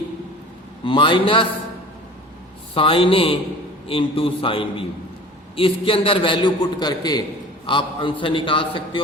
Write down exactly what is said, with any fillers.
Minus sign ए into sine B. इसके अंदर value put करके आप आंसर निकाल सकते हो।